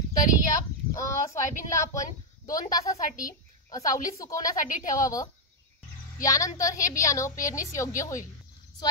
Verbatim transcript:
तरी या सोयाबीनला आपण दोन तासासाठी सावलीत सुकवण्यासाठी ठेवावं. यानंतर हे बियाणं पेरणीस योग्य होईल.